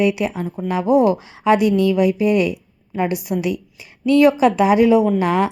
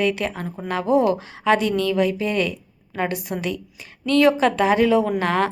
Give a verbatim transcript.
ఏదైతే అనుకున్నావో అది నీ వైపే నడుస్తుంది. నీ యొక్క దారిలో ఉన్న